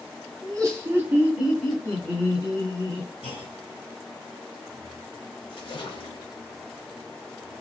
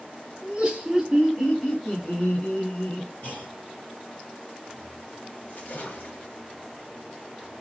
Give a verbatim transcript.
(no speech)